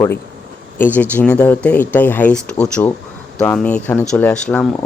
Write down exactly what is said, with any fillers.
করি। এই যে ঝিনাইদহতে এটাই হাইয়েস্ট উঁচু, তো আমি এখানে চলে আসলাম।